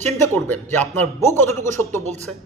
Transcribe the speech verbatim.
চিন্তা করবেন যে আপনার বুক কতটুকু সত্য বলছে।